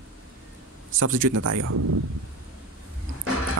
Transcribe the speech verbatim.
Substitute na tayo.